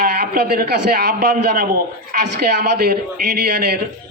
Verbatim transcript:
আপনাদের কাছে আহ্বান জানাবো, আজকে আমাদের ইউনিয়নের